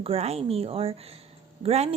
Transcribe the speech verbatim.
grimy or grimy